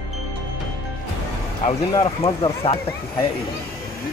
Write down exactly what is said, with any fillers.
عاوزين نعرف مصدر سعادتك في الحياة ايه؟